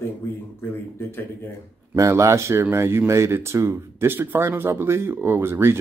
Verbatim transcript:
think we really dictate the game. Man, last year, man, you made it to district finals, I believe, or was it region?